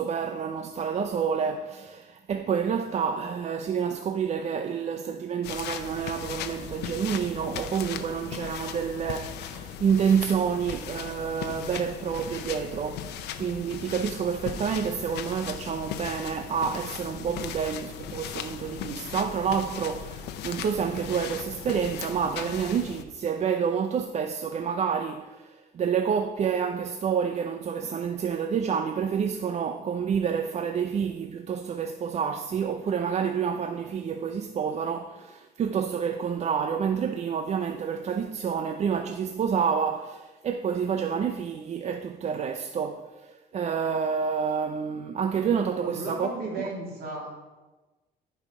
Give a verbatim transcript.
per non stare da sole, e poi in realtà eh, si viene a scoprire che il sentimento magari non era totalmente genuino, o comunque non c'erano delle intenzioni eh, vere e proprie dietro. Quindi ti capisco perfettamente e secondo me facciamo bene a essere un po' prudenti da questo punto di vista. Tra l'altro, non so se anche tu hai questa esperienza, ma tra le mie amicizie vedo molto spesso che magari delle coppie anche storiche, non so, che stanno insieme da dieci anni, preferiscono convivere e fare dei figli piuttosto che sposarsi, oppure magari prima fanno i figli e poi si sposano, piuttosto che il contrario, mentre prima ovviamente per tradizione, prima ci si sposava e poi si facevano i figli e tutto il resto. Ehm, anche tu hai notato questa cosa? La convivenza